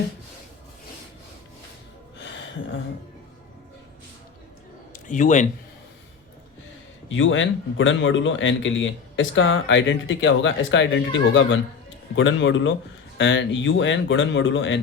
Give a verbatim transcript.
You N you N गुणन modulo N के लिए इसका आइडेंटिटी क्या होगा? इसका आइडेंटिटी होगा वन गुणन मॉडुलो एंड यू एन गुणन मॉडुलो एन